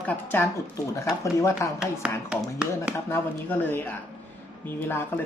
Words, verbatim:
กับจานอุดตูดนะครับพอดีว่าทางภาคอีสานของมันเยอะนะครับนะวันนี้ก็เลยอ่ะมีเวลาก็เลย